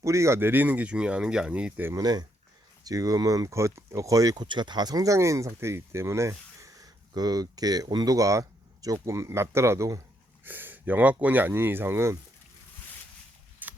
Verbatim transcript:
뿌리가 내리는 게 중요한 게 아니기 때문에 지금은 거, 거의 고추가 다 성장해 있는 상태이기 때문에 그렇게 온도가 조금 낮더라도 영하권이 아닌 이상은